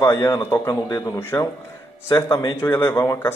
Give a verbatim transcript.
Havaiana tocando o dedo no chão, certamente eu ia levar uma